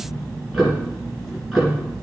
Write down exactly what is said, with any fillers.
(no speech)